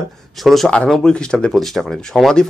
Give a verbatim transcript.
ষোলোশো আটানব্বই খ্রিস্টাব্দে প্রতিষ্ঠা করেন। সমাধি